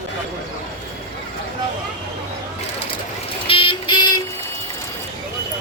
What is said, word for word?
(no speech)